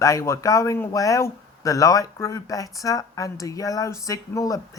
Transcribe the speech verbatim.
They were going well. The light grew better and a yellow signal appeared.